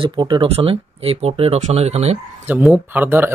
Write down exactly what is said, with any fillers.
যে পোর্ট্রেট অপশনে এই পোর্ট্রেট অপশনের এখানে যে মুভ ফার্দার